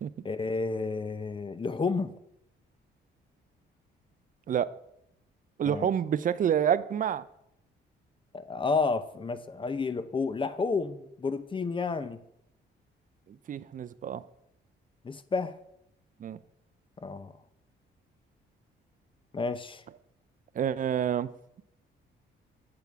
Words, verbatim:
آه لحوم. لا. لحوم ماشي. بشكل اجمع. اه مثلا اي لحوم، لحوم بروتين يعني. فيه نسبة اه. نسبة. مم. اه ماشي. آه،